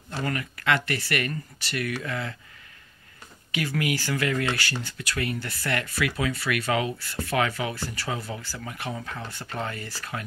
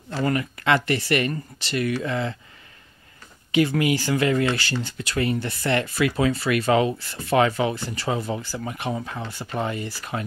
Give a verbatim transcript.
I want to add this in to uh, give me some variations between the set three point three volts, five volts and twelve volts that my current power supply is kind